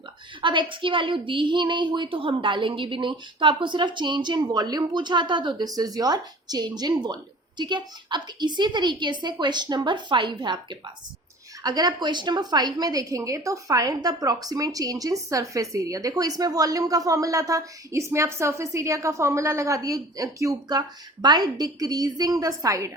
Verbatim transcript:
अब x की value दी ही नहीं हुई तो हम डालेंगे भी नहीं, तो आपको सिर्फ चेंज इन वॉल्यूम पूछा था, तो this is your change in volume. ठीक है, अब इसी तरीके से क्वेश्चन नंबर फाइव है आपके पास। अगर आप क्वेश्चन नंबर फाइव में देखेंगे तो find the approximate change in surface area. देखो इसमें वॉल्यूम का फॉर्मूला था, इसमें आप सरफेस एरिया का फॉर्मूला लगा दिए क्यूब का, बाय डिक्रीजिंग द साइड।